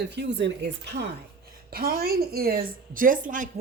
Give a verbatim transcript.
Diffusing is pine. Pine is just like